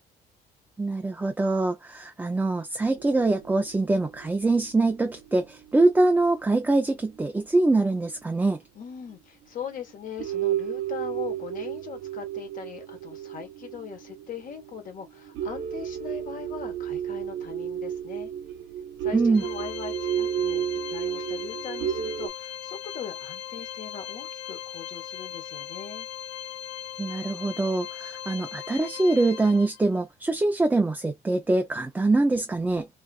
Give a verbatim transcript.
なるほど。あの、再起動や更新でも改善しないときって、ルーターの買い替え時期っていつになるんですかね？うん、そうですね。そのルーターをごねん以上使っていたり、あと再起動や設定変更でも安定しない場合は買い替えのタイミングですね。最新の うん。Wi-Fi 規格に対応したルーターにすると、速度や安定性が大きく向上するんですよね。なるほど。あの、新しいルーターにしても、初心者でも設定って簡単なんですかね？